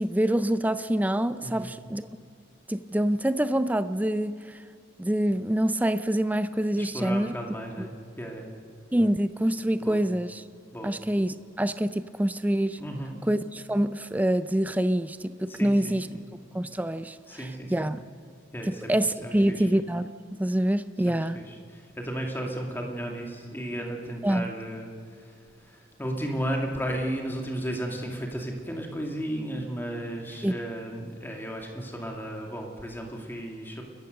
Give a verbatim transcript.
e ver o resultado final, sabes, de, tipo, deu-me tanta vontade de, de, não sei, fazer mais coisas deste Explorar um género. bocado mais, né? Yeah, yeah. Sim, de construir Boa, coisas. boa. Acho que é isso. Acho que é tipo construir Uhum. coisas de, forma- eh, de raiz, tipo, que não Sim, sim, existe, sim. tu constróis. Sim, sim, sim. Yeah. Yeah, Tipo, isso é, essa isso é muito fixe. criatividade. Estás a ver? Isso é muito Yeah. fixe. Eu também gostava de ser um bocado melhor nisso e ando a Yeah. tentar. eh, no último ano, por aí, nos últimos dois anos, tenho feito assim pequenas coisinhas, mas Yeah. eh, é, eu acho que não sou nada bom. Por exemplo, fiz.